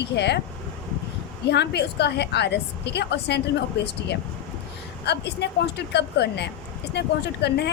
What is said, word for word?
है, यहाँ पे उसका है आर एस, ठीक है, और सेंट्रल में ओपेसिटी है। अब इसने कॉन्स्टिट्यूट कब करना है, इसने कॉन्स्टिट्यूट करना है